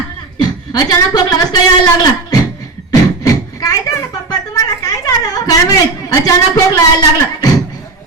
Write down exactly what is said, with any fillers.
अचानक खोकला कसं काय यायला लागला? काय झालं पप्पा तुम्हाला? काय झालं? काय माहित, अचानक खोकला यायला लागला.